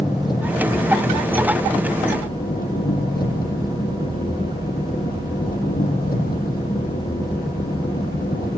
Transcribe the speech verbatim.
(no speech)